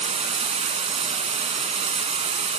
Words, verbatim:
(no speech)